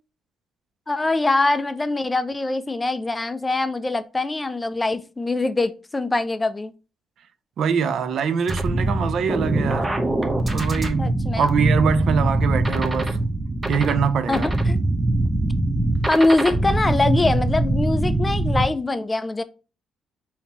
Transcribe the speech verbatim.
अ, यार मतलब मेरा भी वही सीन है, एग्जाम्स है, मुझे लगता नहीं हम लोग लाइव म्यूजिक देख सुन पाएंगे कभी। वही यार, लाइव म्यूजिक सुनने का मजा ही अलग है यार। और वही, सच में। अब ईयरबड्स में लगा के बैठे रहो बस, यही करना पड़ेगा। और म्यूजिक का ना अलग ही है, मतलब म्यूजिक ना एक लाइफ बन गया मुझे।